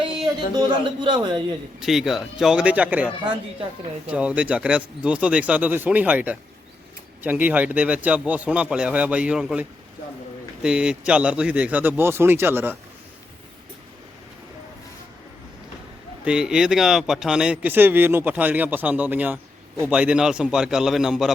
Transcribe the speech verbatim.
ਇਹ ਅਜੇ ਦੋ ਦੰਦ ਪੂਰਾ ਹੋਇਆ ਜੀ ਅਜੇ। ਠੀਕ ਆ, ਚੌਕ ਦੇ ਚੱਕ ਰਿਹਾ। ਹਾਂਜੀ ਚੱਕ ਰਿਹਾ, ਚੌਕ ਦੇ ਚੱਕ ਰਿਹਾ। ਦੋਸਤੋ ਦੇਖ ਸਕਦੇ ਹੋ ਤੁਸੀਂ, ਸੋਹਣੀ ਹਾਈਟ ਹੈ, ਚੰਗੀ ਹਾਈਟ ਦੇ ਵਿੱਚ ਆ, ਬਹੁਤ ਸੋਹਣਾ ਪਲਿਆ ਹੋਇਆ ਬਾਈ ਹੋਰਾਂ ਕੋਲੇ। ਤੇ ਝਾਲਰ ਤੁਸੀਂ ਦੇਖ ਸਕਦੇ ਹੋ, ਬਹੁਤ ਸੋਹਣੀ ਝਾਲਰ ਆ। ਤੇ ਇਹਦੀਆਂ ਪੱਠਾਂ ਨੇ, ਕਿਸੇ ਵੀਰ ਨੂੰ ਪੱਠਾਂ ਜਿਹੜੀਆਂ ਪਸੰਦ ਆਉਂਦੀਆਂ ਉਹ ਬਾਈ ਦੇ ਨਾਲ ਸੰਪਰਕ ਕਰ ਲਵੇ। ਨੰਬਰ